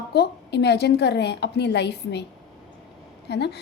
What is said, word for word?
आपको इमेजिन कर रहे हैं अपनी लाइफ में, है ना।